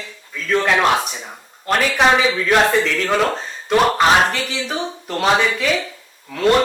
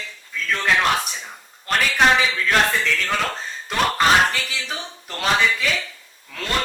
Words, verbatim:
Video কেন আসছে না, অনেক কারণে ভিডিও আসতে দেরি হলো। তো আজকে কিন্তু তোমাদেরকে মন